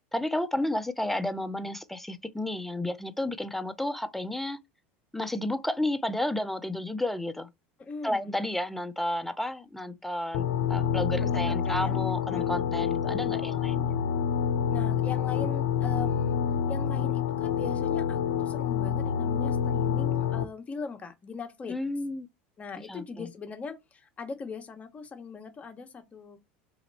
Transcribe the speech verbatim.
Tapi kamu pernah nggak sih kayak ada momen yang spesifik nih, yang biasanya tuh bikin kamu tuh H P-nya masih dibuka nih, padahal udah mau tidur juga gitu? Mhm. Selain tadi ya nonton apa, nonton, eee, vlogger kesayangan Konten-konten ya? kamu, konten-konten gitu, ada nggak yang lainnya? Nah, yang lain, mmm, yang lain itu kan biasanya aku tuh sering banget yang namanya streaming, eee, film Kak, di Netflix. Mmm, Nah, iya itu juga oke. sebenarnya ada kebiasaan aku sering banget tuh ada satu